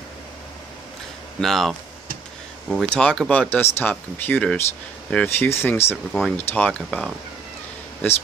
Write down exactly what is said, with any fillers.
Now, when we talk about desktop computers, there are a few things that we're going to talk about. This